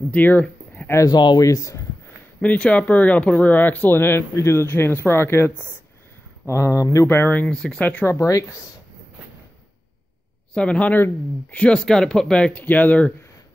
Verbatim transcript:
Deer, as always. Mini chopper, gotta put a rear axle in it, redo the chain of sprockets, um, new bearings, et cetera. Brakes. seven hundred, just got it put back together.